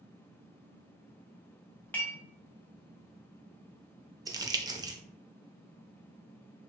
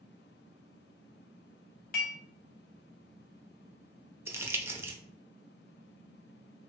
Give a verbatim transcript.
(no speech)